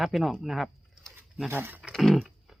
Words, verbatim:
ครับพี่น้องนะครับนะครับ